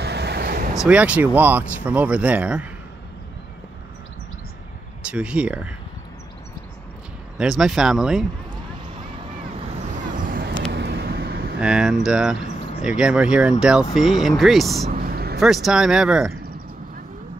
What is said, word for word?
So we actually walked from over there to here. There's my family. And uh, again, we're here in Delphi in Greece. First time ever.